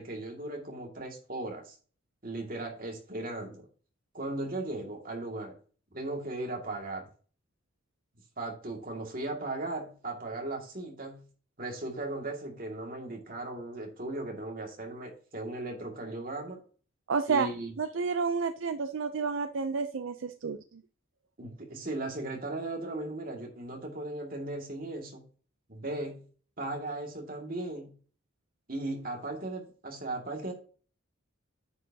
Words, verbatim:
que yo duré como tres horas, literal, esperando. Cuando yo llego al lugar, tengo que ir a pagar. Pa' tu- cuando fui a pagar, a pagar la cita, resulta que acontece que no me indicaron un estudio que tengo que hacerme, que es un electrocardiograma, O sea, y no te dieron un estudio, entonces no te iban a atender sin ese estudio. sí, la secretaria de la otra me dijo, mira, yo, no te pueden atender sin eso, ve, paga eso también, y aparte de, o sea, aparte